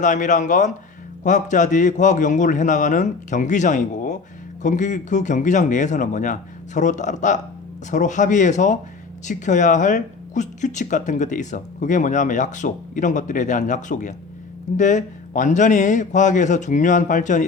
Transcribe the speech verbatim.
남이란 건 과학자들이 과학 연구를 해나가는 경기장이고 그 경기장 내에서는 뭐냐 서로 따, 따, 서로 합의해서 지켜야 할 구, 규칙 같은 것들이 있어. 그게 뭐냐면 약속, 이런 것들에 대한 약속이야. 근데 완전히 과학에서 중요한 발전이